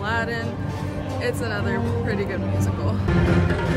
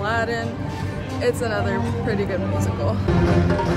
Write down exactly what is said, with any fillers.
Aladdin. It's another pretty good musical.